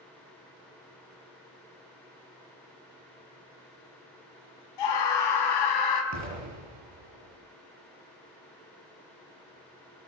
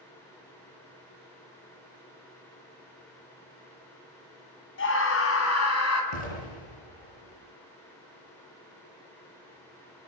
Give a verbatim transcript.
(no speech)